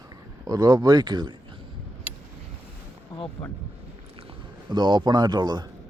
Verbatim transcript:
Rope വഴി കയറി. Open അത് ഓപ്പൺ ആയിട്ടുള്ളത്.